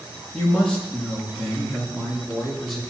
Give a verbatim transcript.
You must know, then, that my boy was a